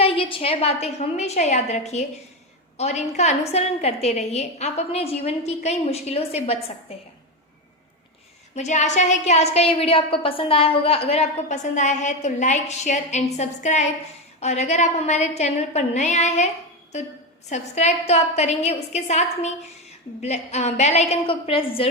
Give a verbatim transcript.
ये छह बातें हमेशा याद रखिए और इनका अनुसरण करते रहिए। आप अपने जीवन की कई मुश्किलों से बच सकते हैं। मुझे आशा है कि आज का ये वीडियो आपको पसंद आया होगा। अगर आपको पसंद आया है तो लाइक, शेयर एंड सब्सक्राइब। और अगर आप हमारे चैनल पर नए आए हैं तो सब्सक्राइब तो आप करेंगे, उसके साथ में बेल आइकन को प्रेस जरूर